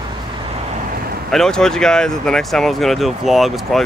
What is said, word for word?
I know I told you guys that the next time I was going to do a vlog was probably